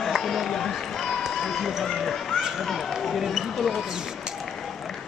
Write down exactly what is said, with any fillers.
Que necesito luego